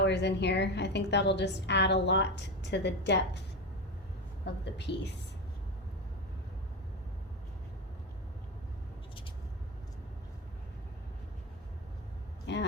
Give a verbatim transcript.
colors in here. I think that'll just add a lot to the depth of the piece.